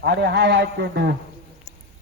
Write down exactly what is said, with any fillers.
आणि हा वाईट चेंडू